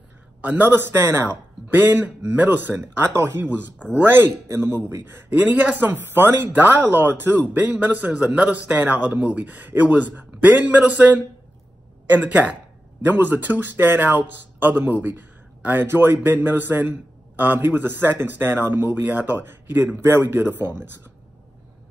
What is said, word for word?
Another standout, Ben Mendelsohn. I thought he was great in the movie. And he had some funny dialogue too. Ben Mendelsohn is another standout of the movie. It was Ben Mendelsohn and the cat. Them was the two standouts of the movie. I enjoyed Ben Mendelsohn. Um, he was the second standout in the movie. And I thought he did a very good performance.